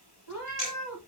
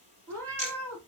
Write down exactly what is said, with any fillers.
(no speech)